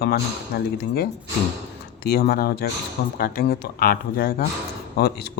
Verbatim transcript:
का मान हम कितना लिख देंगे तीन। तो ये हमारा हो जाएगा, इसको हम काटेंगे तो आठ हो जाएगा और इसको